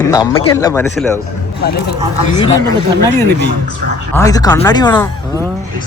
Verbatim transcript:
അമ്മയ്ക്കെല്ലാം മനസ്സിലാവും. ആ ഇത് കണ്ണാടി വേണോ?